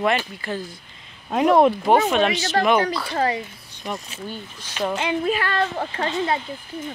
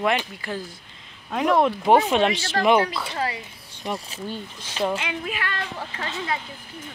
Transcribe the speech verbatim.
went because I know but both of them smoke, smoke weed. So. And we have a cousin that just came